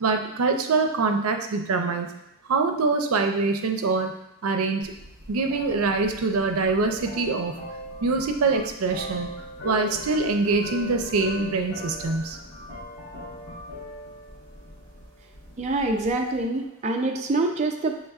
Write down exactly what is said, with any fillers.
but cultural context determines how those vibrations are arranged, giving rise to the diversity of musical expression while still engaging the same brain systems. Yeah, exactly. And it's not just the